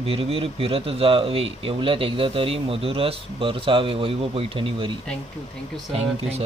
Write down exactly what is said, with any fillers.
भिरभिर फिरत जावे, येवल्यात एकदा तरी मधुरस बरसावे. वैभव पैठणीवरी. Thank you thank you sir. Thank you sir.